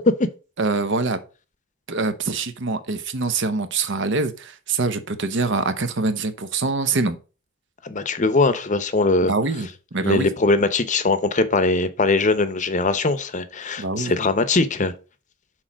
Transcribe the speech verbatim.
heu, voilà, p heu, psychiquement et financièrement, tu seras à l'aise, ça, je peux te dire à à quatre-vingt-dix pour cent, c'est non. Ah bah, tu le vois, hein, de toute façon le Bah oui, mais bah les les oui, problématiques qui sont rencontrées par les par les jeunes de notre génération, c'est bah c'est oui. dramatique.